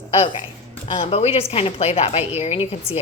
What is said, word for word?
Okay, um, but we just kind of play that by ear, and you can see